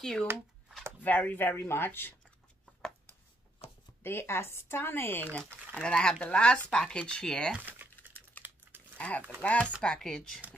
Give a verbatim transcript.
you very, very much. They are stunning. And then I have the last package here. I have the last package.